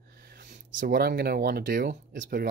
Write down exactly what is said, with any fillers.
So what I'm going to want to do is put it